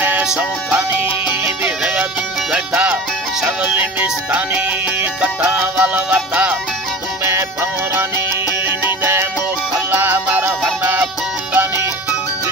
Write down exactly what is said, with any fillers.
सौखानी बिरगता सबली मिस्तानी कथा वालवता तुम्हें पौरानी निदे मोखला मारा वरना